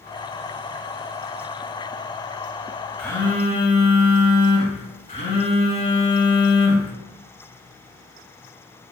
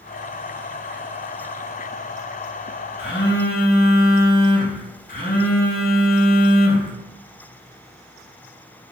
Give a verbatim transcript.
(no speech)